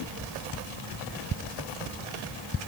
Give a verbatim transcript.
(no speech)